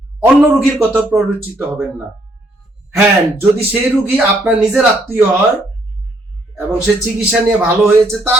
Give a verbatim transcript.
অন্য রোগীর কথা প্ররোচিত হবেন না। হ্যাঁ, যদি সেই রোগী আপনার নিজের আত্মীয় হয় এবং সে চিকিৎসা নিয়ে ভালো হয়েছে, তা